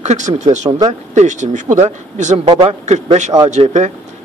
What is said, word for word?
kırk Smith ve Wesson'da değiştirmiş. Bu da bizim baba kırk beş A C P